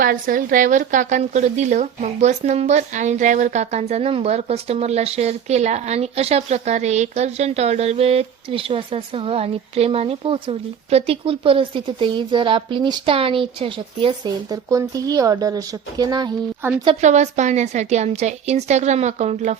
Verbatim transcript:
Parcel driver काकांकडे दिलं. मग बस number आणि ड्रायव्हर काकांचा नंबर कस्टमरला शेअर केला आणि अशा प्रकारे एक अर्जंट ऑर्डर वेळेत विश्वासासह आणि प्रेमाने पोहोचवली. प्रतिकूल परिस्थितीतही जर आपली निष्ठा आणि इच्छाशक्ती असेल तर कोणतीही ऑर्डर अशक्य नाही. आमचा प्रवास पाहण्यासाठी आमच्या इंस्टाग्राम अकाउंटला